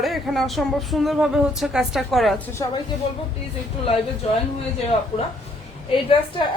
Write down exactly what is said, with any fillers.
এখানে অসম্ভব সুন্দরভাবে হচ্ছে কাজটা করা আছে। সবাইকে বলবো প্লিজ একটু লাইভে জয়েন হয়ে যাও আপুরা। এই ড্রেসটা